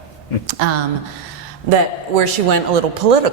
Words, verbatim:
um, that where she went a little political.